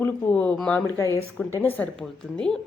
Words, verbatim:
పులుపు మామిడికాయ వేసుకుంటేనే సరిపోతుంది.